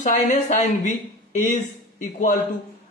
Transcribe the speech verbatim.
sin A sin B is equal to